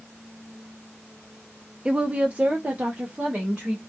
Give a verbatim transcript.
It will be observed that Doctor Fleming treats